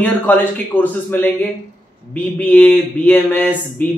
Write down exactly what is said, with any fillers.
junior college के courses मिलेंगे, BBA, BMS, B